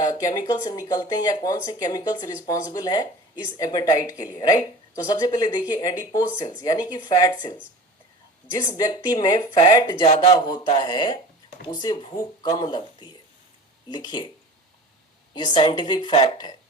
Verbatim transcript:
Chemicals निकलते हैं या कौन से केमिकल्स रिस्पॉन्सिबल है इस एपेटाइट के लिए, राइट। तो सबसे पहले देखिए एडिपोज सेल्स यानी कि फैट सेल्स। जिस व्यक्ति में फैट ज्यादा होता है उसे भूख कम लगती है। लिखिए ये साइंटिफिक फैक्ट है,